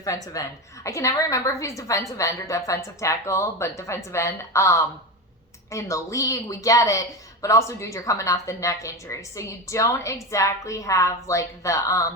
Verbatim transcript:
defensive end. I can never remember if he's defensive end or defensive tackle, but defensive end. Um, in the league, we get it. But also, dude, you're coming off the neck injury. So you don't exactly have, like, the um